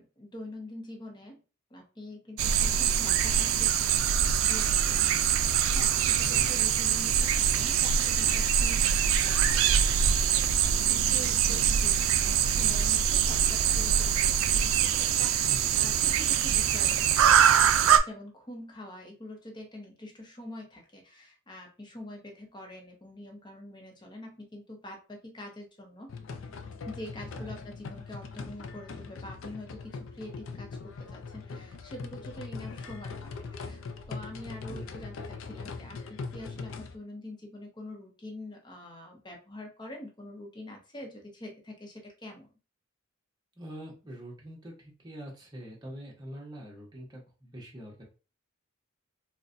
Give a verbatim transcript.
দৈনন্দিন জীবনে আপনি কিন্তু যেমন ঘুম খাওয়া এগুলোর যদি একটা নির্দিষ্ট সময় থাকে, আ আপনি সময় বেঁধে করেন এবং নিয়মকানুন মেনে চলেন, আপনি কিন্তু বাদবাকি কাজের জন্য যে কাজগুলো আপনার জীবনকে অর্থবহ করে তুলবে বা আপনি হয়তো কিছু ক্রিয়েটিভ কাজ করতে চাচ্ছেন, সেগুলোর জন্য ইনাফ সময় পাবেন। তো আমি আরো একটু জানতে চাচ্ছিলাম যে আপনি কি আসলে আপনার দৈনন্দিন জীবনে কোনো রুটিন আ ব্যবহার করেন? কোনো রুটিন আছে? যদি থেকে থাকে সেটা কেমন? আ রুটিন তো ঠিকই আছে। তবে আমার না রুটিনটা খুব বেশি অর্গান